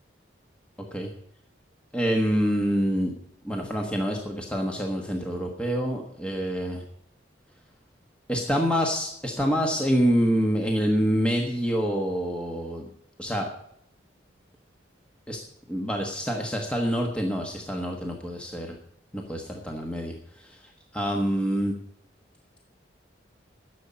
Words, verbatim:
Ok. Em, bueno, Francia no es porque está demasiado en el centro europeo. Eh, está más, está más en, en el medio. O sea, es- vale, está, está, está al norte. No, si está al norte no puede ser. No puede estar tan al medio. Am,